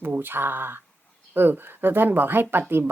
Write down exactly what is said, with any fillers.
บูชาเออแล้วท่านบอกให้ปฏิบัติ